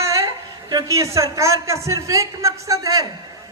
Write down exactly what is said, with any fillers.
है, क्योंकि इस सरकार का सिर्फ एक मकसद है